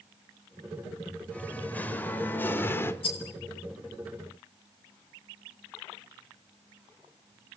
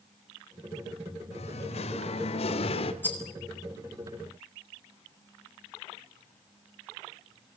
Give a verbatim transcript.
(no speech)